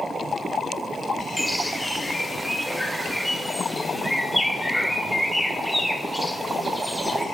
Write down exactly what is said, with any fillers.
(no speech)